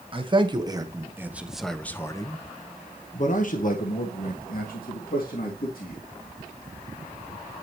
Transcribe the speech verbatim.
I thank you, Ayrton, answered Cyrus Harding, but I should like a more direct answer to the question I put to you.